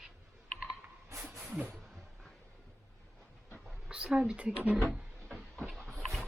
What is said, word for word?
Güzel bir tekne.